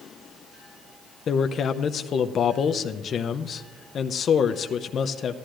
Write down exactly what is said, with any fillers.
There were cabinets full of baubles and gems, and swords which must have